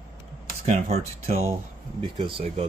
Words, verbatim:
It's kind of hard to tell because I got